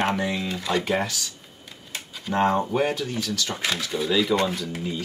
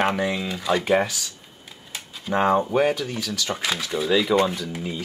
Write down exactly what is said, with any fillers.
scanning, I guess. Now, where do these instructions go? They go underneath.